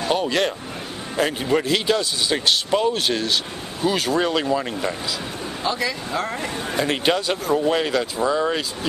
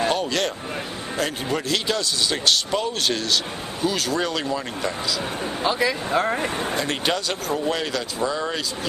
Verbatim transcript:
Oh, yeah. And what he does is exposes who's really running things. Okay, all right. And he does it in a way that's very...